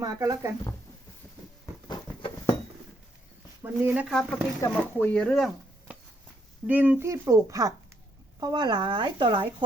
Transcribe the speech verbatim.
มาก็แล้วกันวันนี้นะคะป้าปิ๊กจะมาคุยเรื่องดินที่ปลูกผักเพราะว่าหลายต่อหลายคน